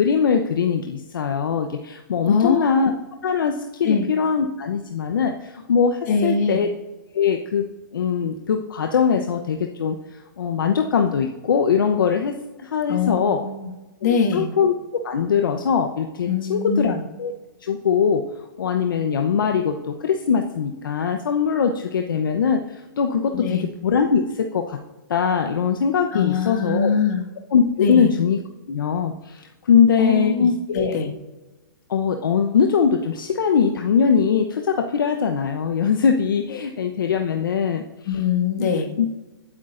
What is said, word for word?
그림을 그리는 게 있어요. 이게 뭐 아. 엄청난 커다란 스킬이 네. 필요한 건 아니지만은 뭐 했을 때 네. 되게 그 음 그 과정에서 되게 좀 어 만족감도 있고 이런 거를 했 해서 어 뭐 네. 상품도 만들어서 이렇게 친구들한테 음. 주고 어 아니면은 연말이고 또 크리스마스니까 선물로 주게 되면은 또 그것도 되게 네. '보람이 있을 것 같다.' 이런 생각이 있어서 아. 쪼끔 배우는 네. 중이거든요. 근데 어 이게 네네. 어 어느 정도 좀 시간이 당연히 투자가 필요하잖아요, 연습이 이 되려면은. 음 네. 음.